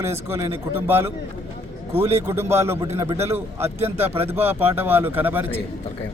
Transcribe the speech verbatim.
వేసుకోలేని కుటుంబాలు, కూలీ కుటుంబాల్లో పుట్టిన బిడ్డలు అత్యంత ప్రతిభా పాఠవాలు కనబరిచి